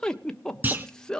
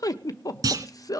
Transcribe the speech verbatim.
Ai, nossa.